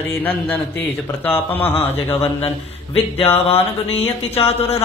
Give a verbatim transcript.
नंदन तेज Pratap महाजगवंदन विद्यावान गुणियति चातुर